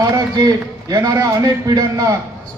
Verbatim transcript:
महाराज जे येणाऱ्या अनेक पिढ्यांना